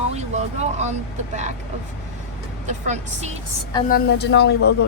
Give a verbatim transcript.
Denali logo on the back of the front seats, and then the Denali logo